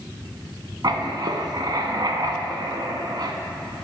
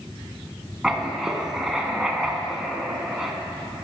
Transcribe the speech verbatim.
(no speech)